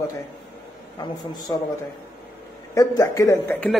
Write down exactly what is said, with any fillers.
اهو، عامل في نص صابغه اهي. ابدع كده انت كأنك